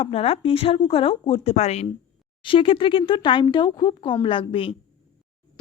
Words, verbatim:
আপনারা প্রেসার কুকারেও করতে পারেন, সেক্ষেত্রে কিন্তু টাইমটাও খুব কম লাগবে।